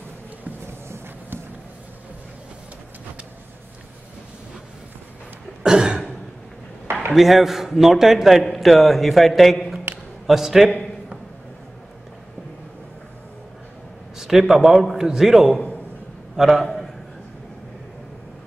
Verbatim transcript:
We have noted that uh, if I take a strip, strip about zero, or a